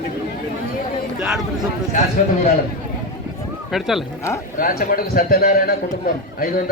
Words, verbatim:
రాచమడుగు సత్యనారాయణ కుటుంబం ఐదు వందల